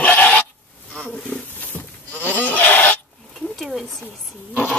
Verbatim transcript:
You can do it, Cece.